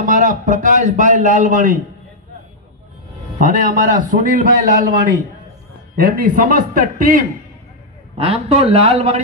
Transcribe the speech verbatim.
અમારા પ્રકાશભાઈ લાલવાણી અને અમારા સુનિલભાઈ લાલવાણી એમની સમસ્ત ટીમ, આમ તો લાલવાણી